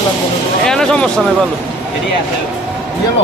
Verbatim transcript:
এখানে সমস্যা নেই ভালো।